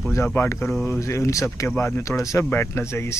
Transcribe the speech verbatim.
पूजा पाठ करो, उन सब के बाद में थोड़ा सा बैठना चाहिए।